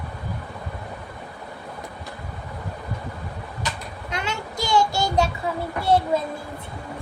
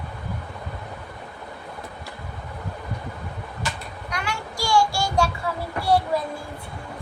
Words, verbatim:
আমার কেক, এই দেখো আমি কেক বানিয়েছি।